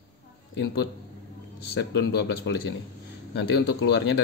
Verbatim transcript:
input step down dua belas volt di sini. Nanti untuk keluarnya dari